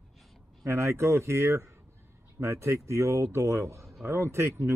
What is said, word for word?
and I go here and I take the old oil. I don't take new